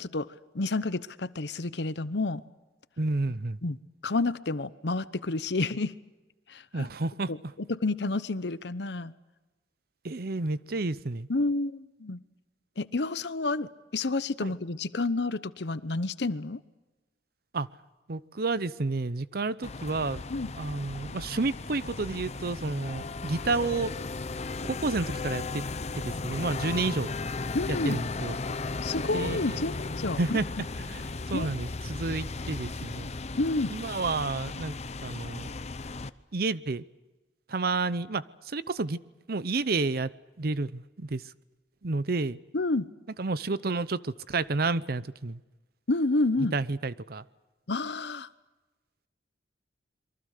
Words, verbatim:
ちょっとに、さんかげつかかったりするけれども、うんうんうん、買わなくても回ってくるしお得に楽しんでるかな。えー、めっちゃいいですね。うん。え、岩尾さんは忙しいとはい。思うけど、時間があるときは何してんの？あ、僕はですね、時間あるときは、うん。あの、まあ、趣味っぽいことで言うと、その、ギターを高校生の時からやっててですね、まあじゅうねん以上やってるんですよ。すごで、い、じゅうねん以上。うん。そうなんです。続いてですね、うん。今は、なんかあの、家で、たまに、まあ、それこそぎ、もう家でやれるんですので、うん。なんかもう仕事のちょっと疲れたな、みたいな時に、うんうんうん。ギター弾いたりとか、ああ。